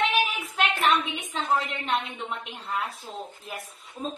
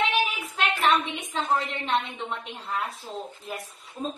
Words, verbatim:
Kanya na-expect na ang bilis ng order namin dumating ha. So, yes, umupo